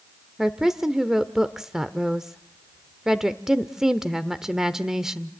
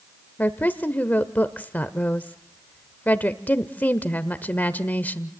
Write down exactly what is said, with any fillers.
for a person who wrote books, thought Rose, frederick didn't seem to have much imagination.